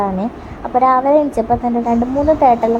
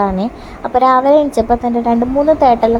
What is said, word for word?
ആണ്. അപ്പോൾ രാവിലെ എണീച്ചപ്പോൾ തന്നെ രണ്ട് മൂന്ന് തേട്ടല്ല